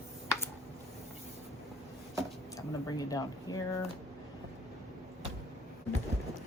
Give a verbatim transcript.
I'm going to bring it down here.